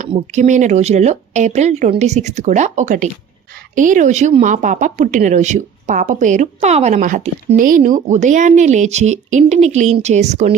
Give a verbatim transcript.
ముఖ్యమైన రోజులలో April twenty sixth కూడా ఒకటి. ఈ రోజు మా పాప పుట్టినరోజు. పాప పేరు పావన మహతి. నేను ఉదయాన్నే లేచి ఇంటిని క్లీన్ చేసుకొని